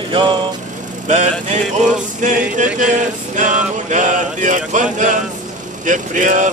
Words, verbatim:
Bet nei bus, nei tekės nemunė tiek vandens, tiek prie